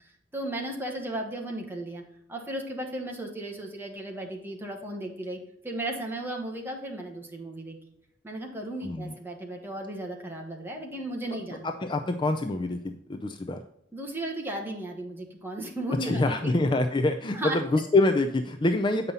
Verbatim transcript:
तो मैंने उसको ऐसा जवाब दिया, वो निकल दिया। और फिर उसके बाद फिर मैं सोचती रही सोचती रही अकेले बैठी थी, थोड़ा फ़ोन देखती रही। फिर मेरा समय हुआ मूवी का, फिर मैंने दूसरी मूवी देखी। मैंने कहा करूँगी क्या हुँ। ऐसे बैठे-बैठे, और भी ज़्यादा खराब लग रहा है, लेकिन मुझे तो नहीं तो जाना। आपने आपने कौन-सी मूवी देखी दूसरी बार? दूसरी वाली तो याद ही नहीं आ रही मुझे कि कौन-सी मूवी अच्छा, वाली याद थी। नहीं आ रही है, हाँ। मतलब गुस्से में देखी। लेकिन मैं ये प